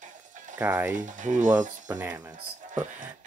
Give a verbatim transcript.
guy who loves bananas.